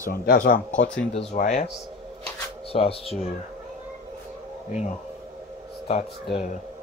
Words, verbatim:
So that's why I'm cutting these wires so as to, you know, start the